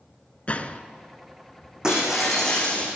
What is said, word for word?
(no speech)